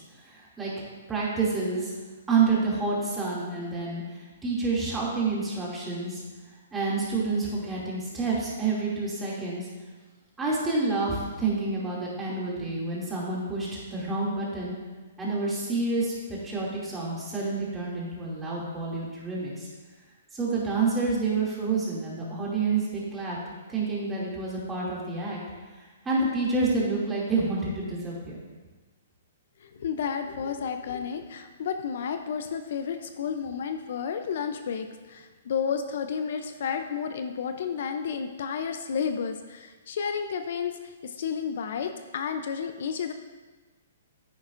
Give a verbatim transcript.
like practices under the hot sun, and then teachers shouting instructions and students forgetting steps every two seconds. I still love thinking about that annual day when someone pushed the wrong button and our serious patriotic song suddenly turned into a loud Bollywood remix. So the dancers, they were frozen, and the audience, they clapped, thinking that it was a part of the act, and the teachers, they looked like they wanted to disappear. That was iconic, but my personal favorite school moment were lunch breaks. Those thirty minutes felt more important than the entire syllabus. Sharing tiffins, stealing bites, and judging each other